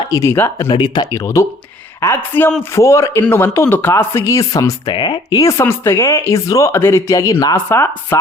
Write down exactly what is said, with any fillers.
ಇದೀಗ ನಡೀತಾ ಇರೋದು. ಆಕ್ಸಿಯಂ ಫೋರ್ ಎನ್ನುವಂಥ ಒಂದು ಖಾಸಗಿ ಸಂಸ್ಥೆ, ಈ ಸಂಸ್ಥೆಗೆ ಇಸ್ರೋ ಅದೇ ರೀತಿಯಾಗಿ ನಾಸಾ